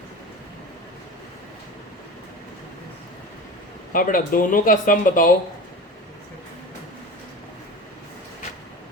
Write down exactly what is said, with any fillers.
हाँ बेटा, दोनों का सम बताओ।